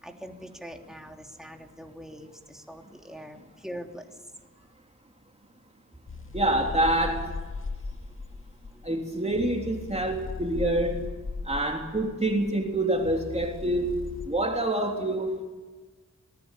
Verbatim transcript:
I can picture it now, the sound of the waves, the salty air, pure bliss. Yeah, that it's really it is help clear and put things into the perspective. What about you?